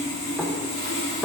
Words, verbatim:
(no speech)